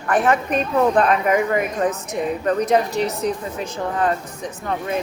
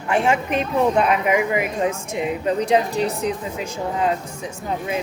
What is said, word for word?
I hug people that I'm very, very close to, but we don't do superficial hugs. It's not really